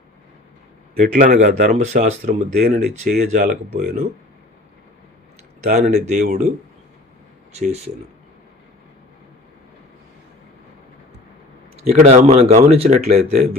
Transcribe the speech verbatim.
ఎట్లనగా ధర్మశాస్త్రము దేనిని చేయజాలకపోయాను దానిని దేవుడు చేశాను. ఇక్కడ మనం గమనించినట్లయితే